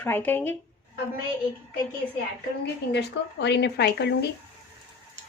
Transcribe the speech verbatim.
Fry करेंगे। अब मैं एक एक करके इसे ऐड करूँगी फिंगर्स को और इन्हें फ्राई कर लूँगी।